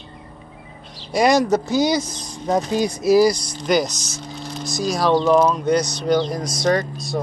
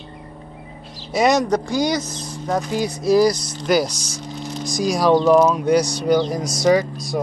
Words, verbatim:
And the piece, that piece is this. See how long this will insert. So